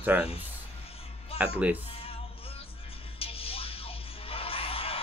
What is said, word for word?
turns, at least.